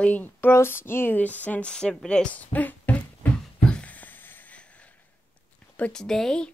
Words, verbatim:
Bros, you sensitive. But today